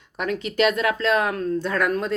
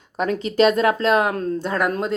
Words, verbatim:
कारण की त्या जर आपल्या झाडांमध्ये